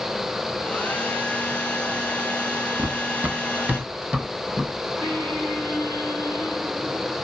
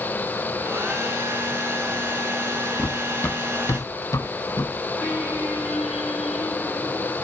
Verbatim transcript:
(no speech)